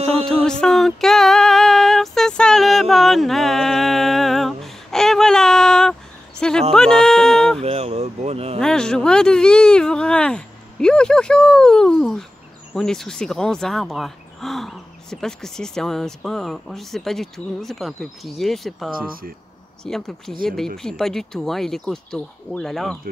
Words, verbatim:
sont tous en cœur, c'est ça le bonheur. Et voilà, c'est le bonheur, vers le bonheur, la joie de vivre. You, you, you. On est sous ces grands arbres. Oh, je sais pas ce que c'est, c'est pas, je sais pas du tout. Non, c'est pas un peu plié, c'est pas. Si, si. Si un peu plié, ben il plie plié. Pas du tout, hein, il est costaud. Oh là là.